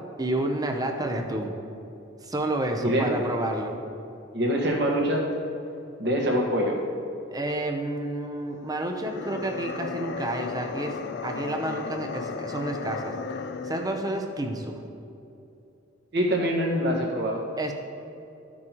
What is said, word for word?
y una lata de atún. Solo eso debe, para probarlo. ¿Y debe ser Maruchan de sabor pollo? Eh, Maruchan creo que aquí casi nunca hay. O sea, aquí, es, aquí las Maruchan son escasas. ¿Sabes cuál es Kinzu? Sí, también las he probado. Es